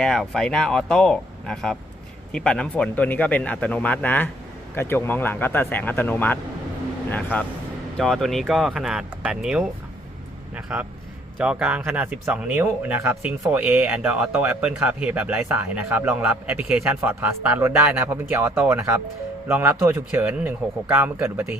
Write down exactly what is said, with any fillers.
แก้วไฟหน้าออโต้นะครับที่ปัดน้ำฝนตัวนี้ก็เป็นอัตโนมัตินะกระจกมองหลังก็ตัดแสงอัตโนมัตินะครับจอตัวนี้ก็ขนาดแปดนิ้วนะครับจอกลางขนาดสิบสองนิ้วนะครับ ซิงค์ โฟร์ เอ Android Auto Apple CarPlay แบบไร้สายนะครับรองรับแอปพลิเคชัน Ford Pass สตาร์ทรถได้นะเพราะเป็นเกียร์ออโต้นะครับรองรับโทรฉุกเฉินหนึ่งหกหกเก้าเมื่อเกิดอุบัติเหตุ